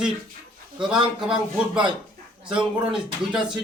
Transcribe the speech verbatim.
गोबां गोबां भट बाय जों बर'नि दुइटा सीट